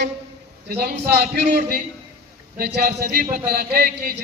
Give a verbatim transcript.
چې زموږ مسافر ور دي د چارسدي په طرقې کې